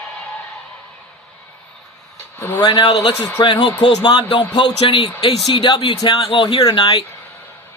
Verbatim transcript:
And right now, the Lexus Prant Hope, Cole's mom, don't poach any H C W talent well here tonight.